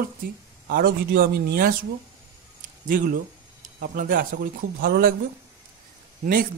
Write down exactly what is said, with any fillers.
পরবর্তী আরও ভিডিও আমি নিয়ে আসবো, যেগুলো আপনাদের আশা করি খুব ভালো লাগবে। নেক্সট